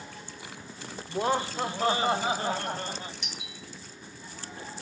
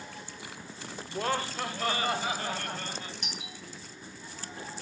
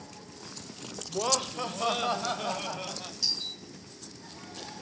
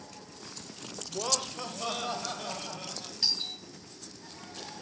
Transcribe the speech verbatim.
Whoa.